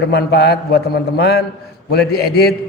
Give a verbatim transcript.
bermanfaat buat teman-teman, boleh diedit